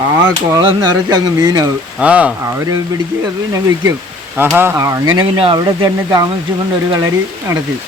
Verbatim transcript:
ആ കുളം നിറച്ചങ്ങ് മീനാവും. അവര് പിടിച്ച് പിന്നെ വിൽക്കും. അങ്ങനെ പിന്നെ അവിടെ തന്നെ താമസിച്ചുകൊണ്ട് ഒരു കളരി നടത്തി.